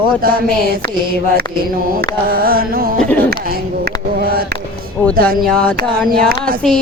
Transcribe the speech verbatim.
તમે શિવજીનું ધનુષ માંગ્યું હતું. ધન્ય ધન્ય